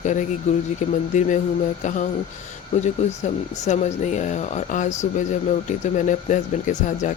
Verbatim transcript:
करे कि गुरुजी के मंदिर में हूँ, मैं कहाँ हूँ, मुझे कुछ सम, समझ नहीं आया। और आज सुबह जब मैं उठी तो मैंने अपने हस्बैंड के साथ जा